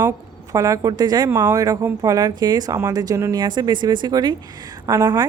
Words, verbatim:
ফলার করতে যাই, মাও এরকম ফলার খেয়ে আমাদের জন্য নিয়ে আসে, বেশি বেশি করেই আনা হয়।